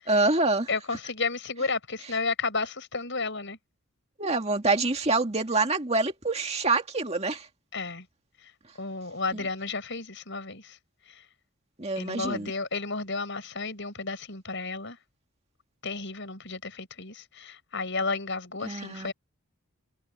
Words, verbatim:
Aham. Eu conseguia me segurar, porque senão eu ia acabar assustando ela, né? É, a vontade de enfiar o dedo lá na goela e puxar aquilo, né? É. O, o Adriano já fez isso uma vez. Eu ele imagino. mordeu, ele mordeu a maçã e deu um pedacinho pra ela. Terrível, não podia ter feito isso. Aí ela engasgou assim, ah. foi